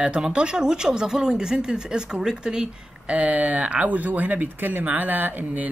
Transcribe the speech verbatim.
تمنتاشر which of the following sentence is correctly آه عاوز هو هنا بيتكلم على ان